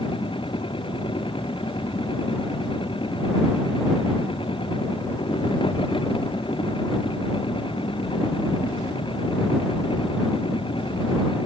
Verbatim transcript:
(no speech)